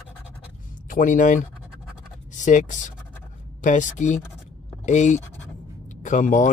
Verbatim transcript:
twenty-nine, six, pesky, eight, come on.